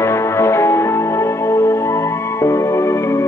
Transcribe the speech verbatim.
(no speech)